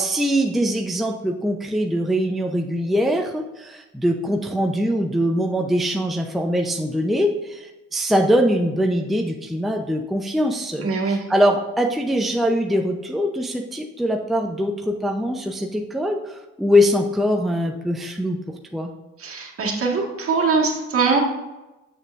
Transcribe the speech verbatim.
Si des exemples concrets de réunions régulières, de comptes rendus ou de moments d'échange informels sont donnés, ça donne une bonne idée du climat de confiance. Mais oui. Alors, as-tu déjà eu des retours de ce type de la part d'autres parents sur cette école ou est-ce encore un peu flou pour toi? Bah, je t'avoue que pour l'instant,